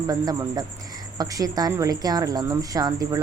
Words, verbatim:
ബന്ധമുണ്ട്. പക്ഷേ താൻ വിളിക്കാറില്ലെന്നും ശാന്തി